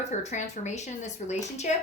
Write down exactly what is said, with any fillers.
or transformation in this relationship.